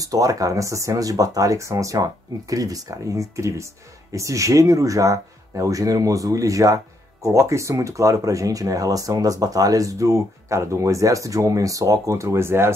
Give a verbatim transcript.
história, cara, nessas cenas de batalha que são assim, ó, incríveis, cara, incríveis. Esse gênero já, né, o gênero Mosul, ele já coloca isso muito claro pra gente, né, a relação das batalhas do, cara, do exército de um homem só contra o exército